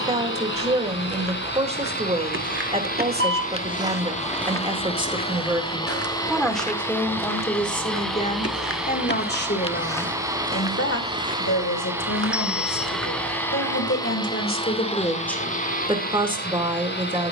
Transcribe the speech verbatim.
far to jeering in the coarsest way at all such propaganda and efforts to convert me. When Usher came onto the scene again, I'm not sure when. In fact, there was a time I missed. There at the entrance to the bridge, but passed by without